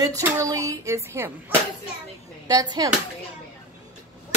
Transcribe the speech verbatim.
Literally is him. That's his nickname. That's him.